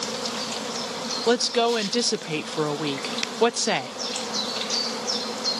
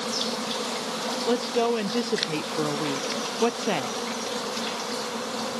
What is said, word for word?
Let's go and dissipate for a week. What say?